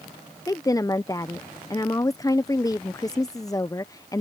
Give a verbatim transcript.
They've been a month at it, and I'm always kind of relieved when Christmas is over and